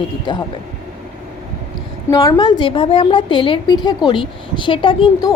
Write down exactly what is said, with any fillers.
দিতে হবে। নর্মাল যেভাবে আমরা তেলের পিঠে করি সেটা কিন্তু